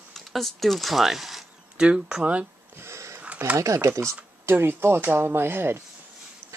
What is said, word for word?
Let's do Prime. Do Prime. Man, I gotta get these dirty thoughts out of my head.